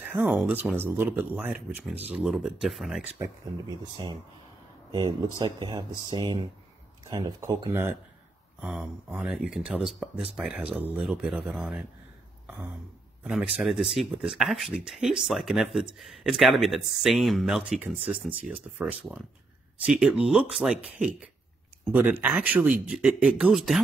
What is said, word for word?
tell this one is a little bit lighter, which means it's a little bit different. I expect them to be the same. It looks like they have the same kind of coconut um, on it. You can tell this this bite has a little bit of it on it. Um, but I'm excited to see what this actually tastes like. And if it's, it's got to be that same melty consistency as the first one. See, it looks like cake, but it actually, it, it goes down